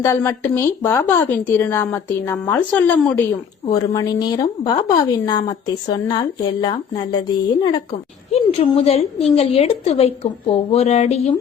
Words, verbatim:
இருந்தால் மட்டுமே பாபாவின் திருநாமத்தை நம்மால் சொல்ல முடியும். ஒரு மணி நேரம் பாபாவின் நாமத்தை சொன்னால் எல்லாம் நல்லதே நடக்கும். இன்று முதல் நீங்கள் எடுத்து வைக்கும் ஒவ்வொரு அடியும்